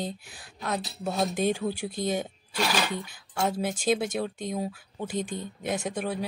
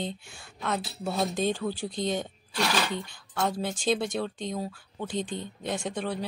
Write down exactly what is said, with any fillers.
आज बहुत देर हो चुकी है चुकी थी। आज मैं छः बजे उठती हूँ उठी थी, जैसे तो रोज़ मैं